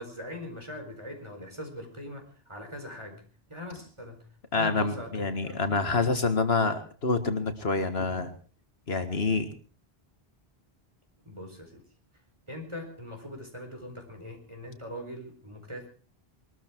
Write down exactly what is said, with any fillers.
موزعين المشاعر بتاعتنا والاحساس بالقيمه على كذا حاجه. يعني مثلا انا انا ببص م- على يعني التليفون. انا حاسس ان انا تهت منك شويه. انا يعني ايه؟ بص يا سيدي، انت المفروض تستمد قيمتك من ايه؟ ان انت راجل مجتهد